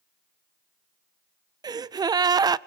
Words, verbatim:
(no speech)